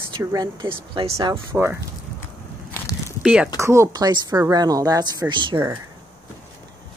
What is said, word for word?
to rent this place out for. Be a cool place for rental, that's for sure.